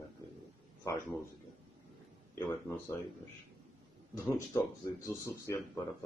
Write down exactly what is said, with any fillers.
faz música. Eu é que não sei, mas dou uns toques e sou suficiente para